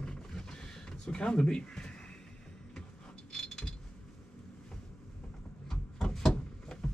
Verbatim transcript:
Så kan det bli.